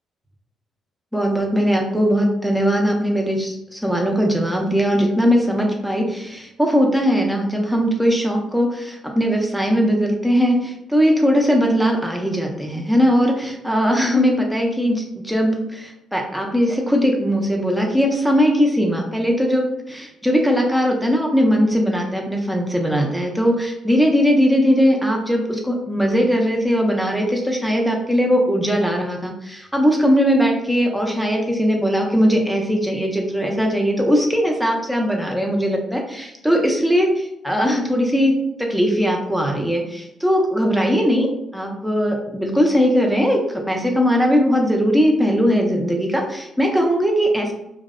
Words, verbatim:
बहुत-बहुत मैंने आपको बहुत धन्यवाद, आपने मेरे स सवालों का जवाब दिया और जितना मैं समझ पाई, वो होता है ना जब हम कोई शौक को अपने व्यवसाय में बदलते हैं, तो ये थोड़े-से बदलाव आ ही जाते हैं, है ना? और अ, हमें पता है कि ज जब प आपने जैसे खुद एक मुँह से बोला कि अब समय की सीमा, पहले तो जो जो भी कलाकार होता है ना, वो अपने मन से बनाता है, अपने फन से बनाता है। तो धीरे-धीरे, धीरे-धीरे आप जब उसको मज़े कर रहे थे और बना रहे थे, तो शायद आपके लिए वो ऊर्जा ला रहा था। अब उस कमरे में बैठ के और शायद किसी ने बोला कि मुझे ऐसी चाहिए चित्र, ऐसा चाहिए, तो उसके हिसाब से आप बना रहे हैं मुझे लगता है। तो इसलिए अ, थोड़ी-सी तकलीफ़ें आपको आ रही है। तो घबराइए नहीं, आप अ, बिल्कुल सही कर रहे हैं, ख पैसे कमाना भी बहुत ज़रूरी पहलू है ज़िंदगी का। मैं कहूँगी कि ऐस